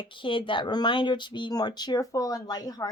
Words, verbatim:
kid that reminder to be more cheerful and lighthearted.